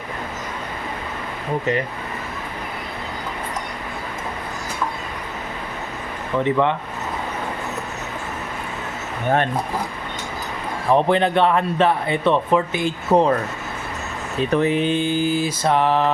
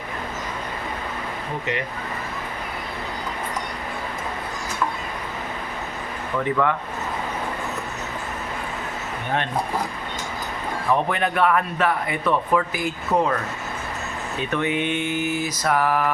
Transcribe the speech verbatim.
Okay. O, di ba? Ayan. Ako po yung naghahanda. Ito, forty-eight core. Ito is uh,